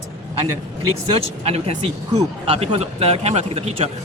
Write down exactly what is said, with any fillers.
and click search, and you can see who, uh, because the camera takes the picture